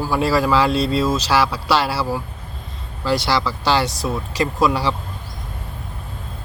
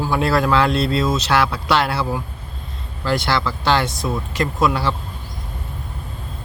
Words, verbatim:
วันนี้ก็จะมารีวิวชาปักใต้นะครับผมใบชาปักใต้สูตรเข้มข้นนะครับ